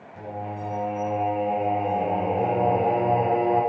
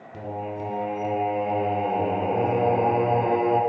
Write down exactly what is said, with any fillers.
(no speech)